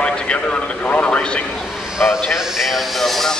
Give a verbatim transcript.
Together under the Corona Racing uh, tent and uh, went out.